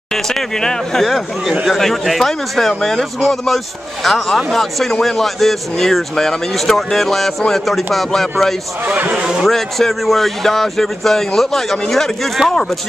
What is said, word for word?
This interview now. Yeah, you're, you're famous now, man. This is one of the most, I, I've not seen a win like this in years, man. I mean, you start dead last, only a thirty-five lap race, wrecks everywhere, you dodged everything. It looked like, I mean, you had a good car, but you